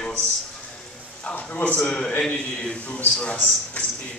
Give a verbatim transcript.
It was, oh, it was uh, any boost for us as a team.